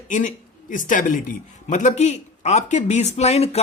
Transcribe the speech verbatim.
इन stability, मतलब कि आपके बी स्प्लाइन